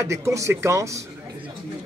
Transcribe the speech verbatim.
des conséquences